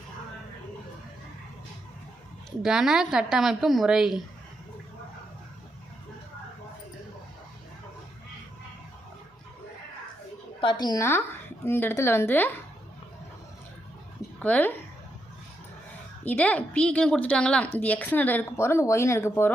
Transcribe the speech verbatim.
கன கட்டமைப்பு முறை. பார்த்திங்கன்னா இந்த இடத்துல வந்து ஈக்குவல், இதை பீக்குன்னு கொடுத்துட்டாங்களா, இது எக்ஸ்னு எடுக்க போகிறோம், இந்த ஒய்னு எடுக்க போகிறோம்.